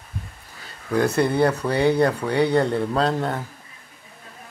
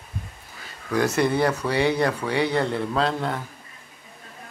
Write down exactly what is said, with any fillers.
Pero ese día fue ella, fue ella, la hermana.